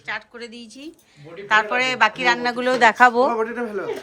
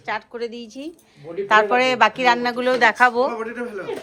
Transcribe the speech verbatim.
Start করে দিয়েছি, তারপরে বাকি রান্নাগুলো দেখাবো।